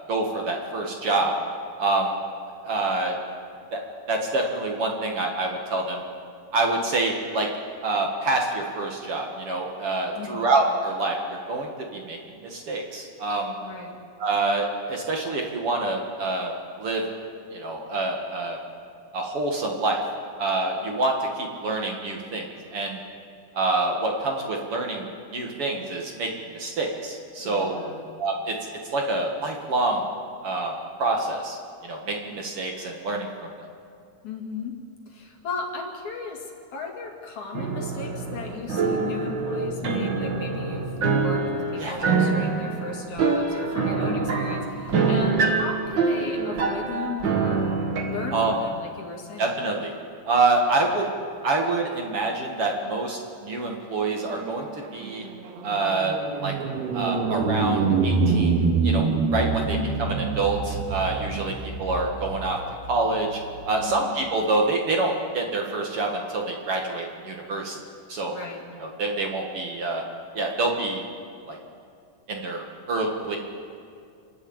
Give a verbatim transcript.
go for that first job. Um, uh, that, that's definitely one thing I, I would tell them. I would say, like, uh, past your first job, you know, uh, throughout your life, you're going to be making mistakes. Um, uh, especially if you want to uh, live, you know, a, a, a wholesome life. Uh, you want to keep learning new things. And uh, what comes with learning new things is making mistakes. So uh, it's, it's like a lifelong uh, process, you know, making mistakes and learning from them. Mm-hmm. Well, I'm curious, are there common mistakes that you see new employees make? Like maybe you've worked with people during their first jobs or from your own experience, and how can they avoid them or learn from um, them, like you were saying? Definitely. Uh, I would I would imagine that most new employees are going to be uh, like uh, around eighteen, you know, right when they become an adult. Uh, usually people are going off to college. Uh, some people, though, they, they don't get their first job until they graduate from university. So, right. you know, they, they won't be, uh, yeah, they'll be like in their early,